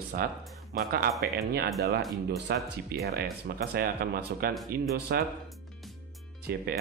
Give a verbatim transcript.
Indosat, maka A P N-nya adalah Indosat C P R S. Maka saya akan masukkan Indosat C P R S.